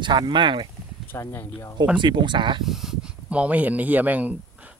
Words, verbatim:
ชันมากเลยชันอย่างเดียวหกสิบองศามองไม่เห็นไอ้เหี้ยแม่ง